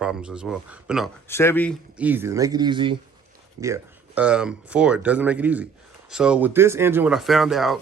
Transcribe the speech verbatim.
problems as well. But no, Chevy, easy. To make it easy, yeah. Um, Ford doesn't make it easy. So with this engine, what I found out